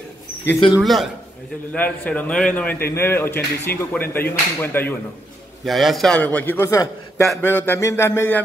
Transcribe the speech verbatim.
¿Y el celular? El celular cero nueve noventa y nueve, ochenta y cinco, cuarenta y uno, cincuenta y uno. Ya, ya sabe, cualquier cosa, pero también das media